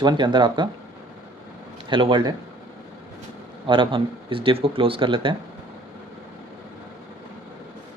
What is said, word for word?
One के अंदर आपका हेलो वर्ल्ड है। और अब हम इस डिव को क्लोज़ कर लेते हैं।